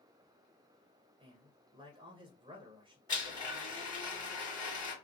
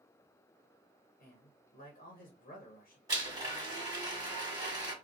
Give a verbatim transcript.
And, like all his brother Russians,